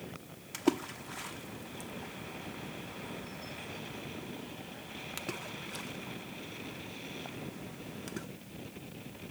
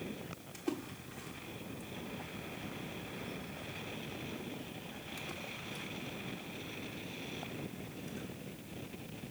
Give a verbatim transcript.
(no speech)